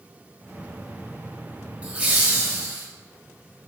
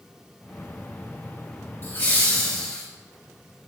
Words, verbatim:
(no speech)